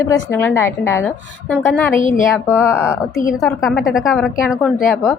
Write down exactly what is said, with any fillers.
പ്രശ്നങ്ങൾ ഉണ്ടായിട്ടുണ്ടായിരുന്നു. നമുക്കൊന്നും അറിയില്ല. അപ്പോൾ തീരെ തുറക്കാൻ പറ്റാത്ത കവറൊക്കെയാണ് കൊണ്ടുവരിക. അപ്പോൾ